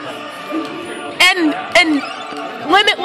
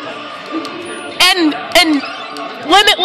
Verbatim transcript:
and and limit